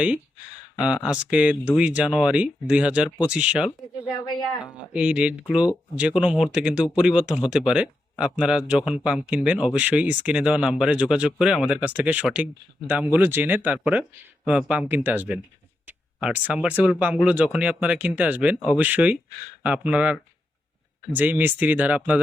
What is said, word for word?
আজকে দুই জানুয়ারি দুই হাজার পঁচিশ সাল। এই রেটগুলো যে কোনো মুহূর্তে কিন্তু পরিবর্তন হতে পারে। আপনারা যখন পাম্প কিনবেন অবশ্যই স্ক্রিনে দেওয়া নাম্বারে যোগাযোগ করে আমাদের কাছ থেকে সঠিক দামগুলো জেনে তারপরে পাম্প কিনতে আসবেন। আর সাবমার্সিবল পাম্পগুলো যখনই আপনারা কিনতে আসবেন অবশ্যই আপনারা যেই মিস্ত্রি দ্বারা আপনাদের